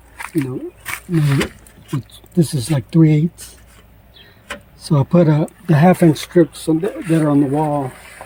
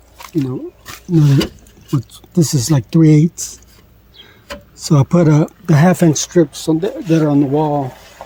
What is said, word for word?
you know, this is like three eighths. So I put uh, the half inch strips on the, that are on the wall